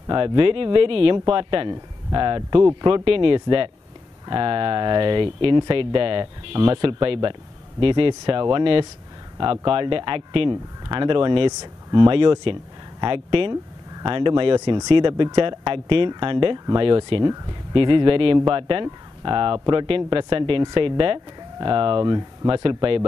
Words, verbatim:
uh, very very important uh, two protein is there uh, inside the muscle fiber. This is uh, one is uh, called actin, another one is myosin. Actin and myosin. See the picture, actin and myosin. This is very important uh, protein present inside the um, muscle fiber.